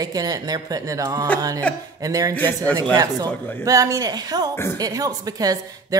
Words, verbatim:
taking it and they're putting it on and, and they're ingesting it in the capsule. About, yeah. But I mean, it helps. It helps because they're